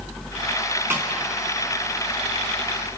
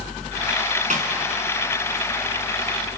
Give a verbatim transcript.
(no speech)